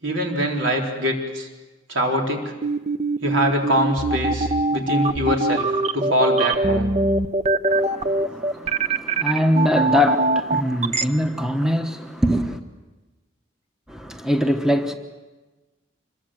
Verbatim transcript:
Even when life gets chaotic, you have a calm space within yourself to fall back to. And uh, that mm, inner calmness, it reflects